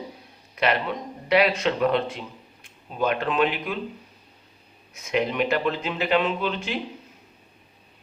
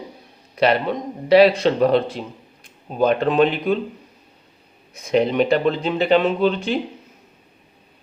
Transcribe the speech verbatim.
carbon dioxide बाहर water molecule cell metabolism रे काम करूची